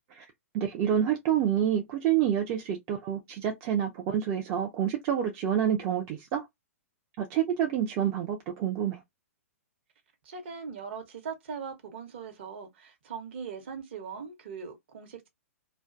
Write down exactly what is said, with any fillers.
네, 이런 활동이 꾸준히 이어질 수 있도록 지자체나 보건소에서 공식적으로 지원하는 경우도 있어? 더 체계적인 지원 방법도 궁금해. 최근 여러 지자체와 보건소에서 정기 예산 지원, 교육, 공식